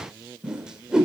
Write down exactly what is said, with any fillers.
(no speech)